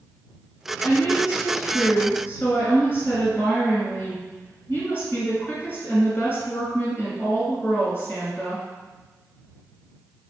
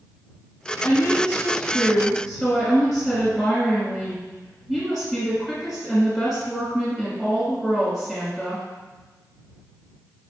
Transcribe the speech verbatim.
I knew this was true, so I only said admiringly, "You must be the quickest and the best workman in all the world, Santa."